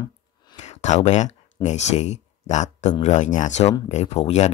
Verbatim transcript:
Thở bé, nghệ sĩ đã từng rời nhà sớm để phụ gia đình